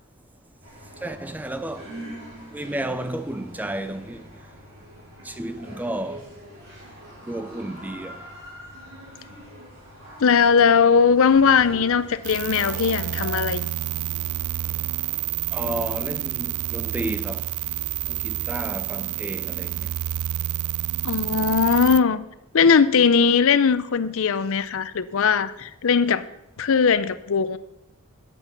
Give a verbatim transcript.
ใช่ใช่แล้วก็มีแมวมันก็อุ่นใจตรงที่ชีวิตมันก็รวมอุ่นดีอะแล้วแล้วว่างๆนี้นอกจากเลี้ยงแมวพี่อยากทำอะไรอ๋อเล่นดนตรีครับเล่นกีตาร์ฟังเพลงอะไรอย่างเงี้ยอ๋อเล่นดนตรีนี้เล่นคนเดียวไหมคะหรือว่าเล่นกับเพื่อนกับวง